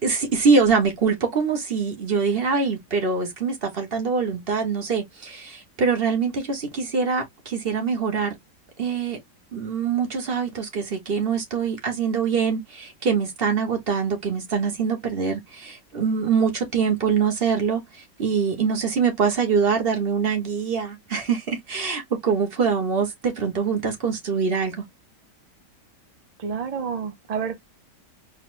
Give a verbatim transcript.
Sí, sí, o sea, me culpo como si yo dijera: "Ay, pero es que me está faltando voluntad", no sé. Pero realmente yo sí quisiera quisiera mejorar, eh, muchos hábitos que sé que no estoy haciendo bien, que me están agotando, que me están haciendo perder, mm, mucho tiempo el no hacerlo, y y no sé si me puedas ayudar, darme una guía, o cómo podamos de pronto juntas construir algo. Claro. A ver,